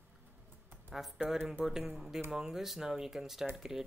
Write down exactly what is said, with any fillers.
After importing the mongoose, now you can start creating